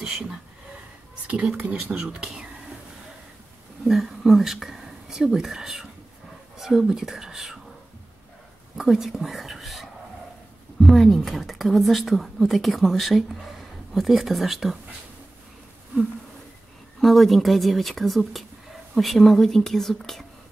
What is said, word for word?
вытащена. Скелет, конечно, жуткий. Да, малышка, все будет хорошо. Все будет хорошо. Котик мой хороший. Маленькая вот такая. Вот за что? Вот таких малышей. Вот их-то за что? Молоденькая девочка, зубки. Вообще молоденькие зубки.